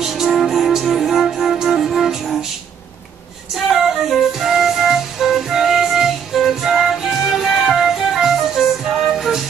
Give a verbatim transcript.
She turned back to you, up and down on cash. Tell all your friends I'm crazy and drive you mad, that I'm such a stalker.